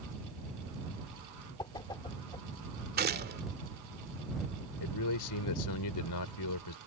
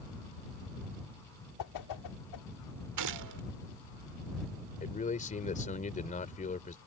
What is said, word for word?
It really seemed that Sonia did not feel her